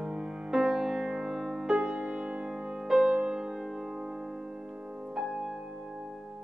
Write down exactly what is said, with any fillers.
(no speech)